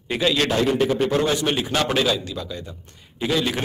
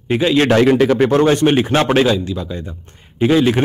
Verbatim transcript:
ठीक है, ये ढाई घंटे का पेपर होगा, इसमें लिखना पड़ेगा हिंदी बाकायदा। ठीक है, लिखने